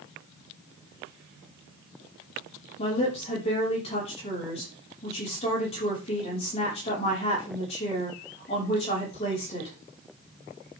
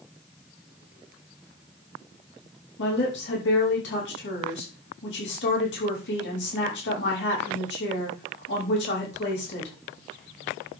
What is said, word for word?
My lips had barely touched hers when she started to her feet and snatched up my hat from the chair on which I had placed it.